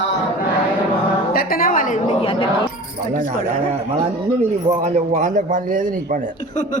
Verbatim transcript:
మళ్ళీ అన్ని నీకు వంద పని లేదు నీకు పని లేదు.